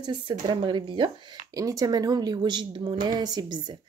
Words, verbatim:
السدره المغربيه، يعني ثمنهم اللي هو جد مناسب بزاف.